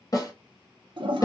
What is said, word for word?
(no speech)